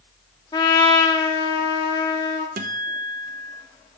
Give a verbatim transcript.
(no speech)